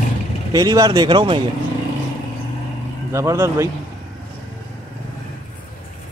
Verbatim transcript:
पहली बार देख रहा हूँ मैं ये, ज़बरदस्त भाई।